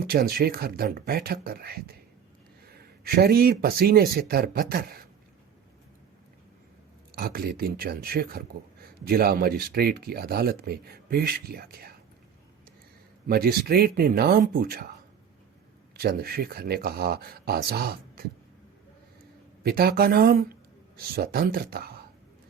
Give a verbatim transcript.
चंद्रशेखर दंड बैठक कर रहे थे, शरीर पसीने से तरबतर। अगले दिन चंद्रशेखर को जिला मजिस्ट्रेट की अदालत में पेश किया गया। मजिस्ट्रेट ने नाम पूछा। चंद्रशेखर ने कहा, आजाद। पिता का नाम? स्वतंत्रता।